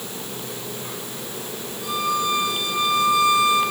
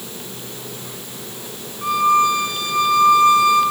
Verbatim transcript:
(no speech)